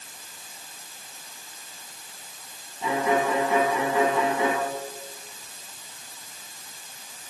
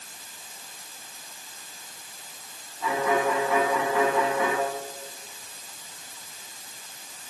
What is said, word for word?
(no speech)